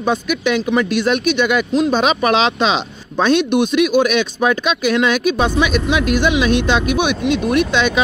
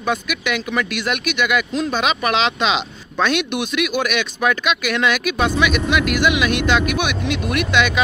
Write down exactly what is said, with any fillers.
बस के टैंक में डीजल की जगह खून भरा पड़ा था। वहीं दूसरी ओर एक्सपर्ट का कहना है कि बस में इतना डीजल नहीं था कि वो इतनी दूरी तय कर